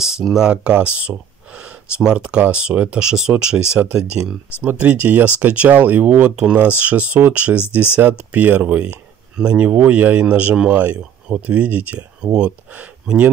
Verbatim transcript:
на кассу. Смарт-кассу. Это шестьсот шестьдесят один. Смотрите, я скачал, и вот у нас шестьсот шестьдесят один. На него я и нажимаю. Вот видите? Вот. Мне